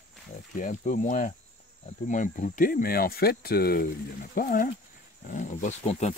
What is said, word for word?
euh, qui est un peu moins, un peu moins brouté, mais en fait, euh, il n'y en a pas. Hein. Hein, on va se contenter